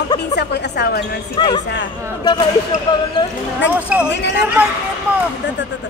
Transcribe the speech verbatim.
Ang pinsa ko yung asawa nun, si Aisa. Nagkaka-issue ka nun. Dinala mo. Ito, ito, ito.